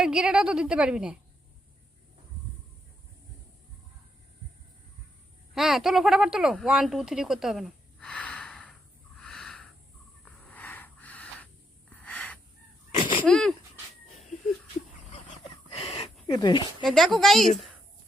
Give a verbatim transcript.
গিরাটাও তো দিতে পারবি না। হ্যাঁ তোলো ফটাফট তোলো, ওয়ান টু থ্রি করতে হবে না। দেখো গাইস